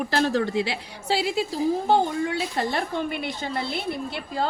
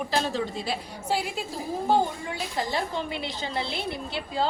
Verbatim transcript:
ಪುಟ್ಟನೂ ದೊಡ್ಡದಿದೆ. ಸೊ ಈ ರೀತಿ ತುಂಬ ಒಳ್ಳೊಳ್ಳೆ ಕಲರ್ ಕಾಂಬಿನೇಷನಲ್ಲಿ ನಿಮಗೆ ಪ್ಯೂರ್